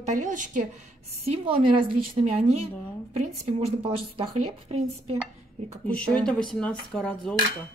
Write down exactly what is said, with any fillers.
Тарелочки с символами различными, они, да. в принципе, можно положить сюда хлеб, в принципе. Еще это восемнадцать карат золота.